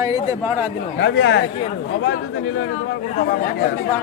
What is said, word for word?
বারো দিন